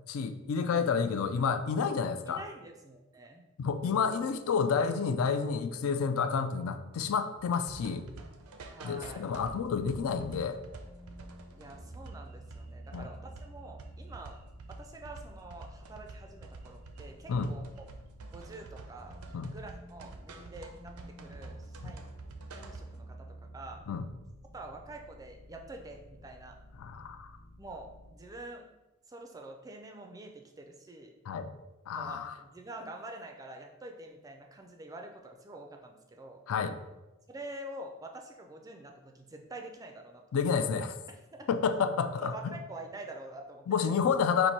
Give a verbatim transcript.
し、入れ替えたらいいけど、今いないじゃないですいなか。いですもんね。もう今いる人を大事に大事に育成せんとあかんというふうになってしまってますし、で、それもはい。後戻りできないんで、いや、そうなんですよね。だから私も今、私がその働き始めた頃って結うん、構ごじゅうとかうん、ぐらいの年齢になってくる社員、管理職の方とかが、うん。あとは若い子でやっといてみたいな、もう自分そろそろ定年も見えてきてるし、はい。もうあのあ自分は頑張れないからやっといてみたいな感じで言われることがすごい多かったんですけど、あ、はい。それを私がごじゅうになった時絶対できないだろうなと思って、できないですね。その若い子はいないだろうなと思ってもし日て。本で働